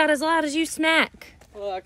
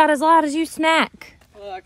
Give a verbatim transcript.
Got his lot of you snack. Look.